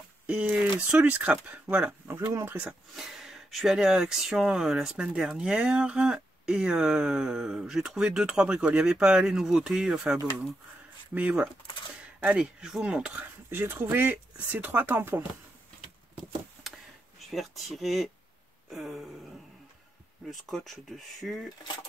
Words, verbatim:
et Solu Scrap. Voilà, donc je vais vous montrer ça. Je suis allée à Action euh, la semaine dernière et euh, j'ai trouvé deux trois bricoles. Il n'y avait pas les nouveautés, enfin bon, mais voilà. Allez, je vous montre. J'ai trouvé ces trois tampons. Je vais retirer euh, le scotch dessus.